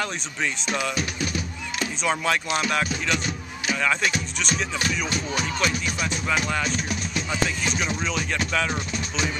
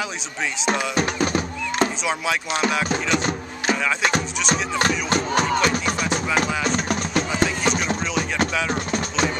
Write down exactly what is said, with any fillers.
Riley's a beast. Uh, he's our Mike linebacker. He does. I think he's just getting the feel for it. He played defensive end last year. I think he's going to really get better, believe it.